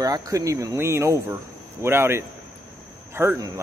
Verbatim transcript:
where I couldn't even lean over without it hurting.